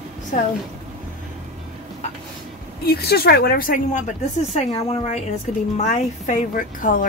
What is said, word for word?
So, you can just write whatever saying you want, but this is saying I want to write, and it's going to be my favorite color.